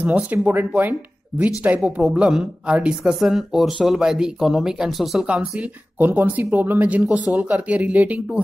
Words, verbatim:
Most important point, which type of problem are discussion or solved by the Economic and Social Council, कौन कौन सी problem है जिनको solve करती है relating to